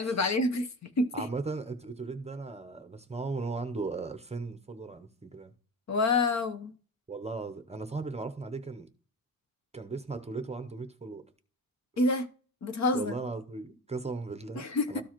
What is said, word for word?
كذب علينا. عامة التوليد ده انا بسمعه من هو عنده ألفين فولور على انستجرام. واو. والله العظيم انا صاحبي اللي معرفنا عليه كان كان بيسمع توليت وعنده مية فولور. ايه ده، بتهزر؟ والله العظيم قسما بالله انا